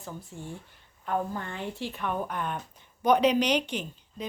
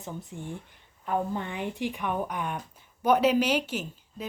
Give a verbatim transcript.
สมศรีเอาไม้ที่เขาอ่าบ่ได้ making ได้